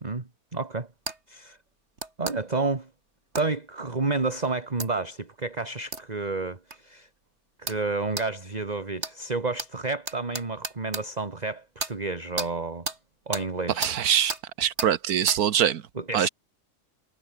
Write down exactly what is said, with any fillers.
Hum, ok. Olha, então, então e que recomendação é que me dás? Tipo, o que é que achas que, que um gajo devia de ouvir? Se eu gosto de rap, dá-me aí uma recomendação de rap português ou, ou Pá, inglês. Acho, acho que para ti, Slow J, meu. Acho,